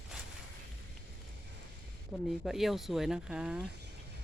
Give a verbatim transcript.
ต้นนี้ก็เอี้ยวสวยนะคะ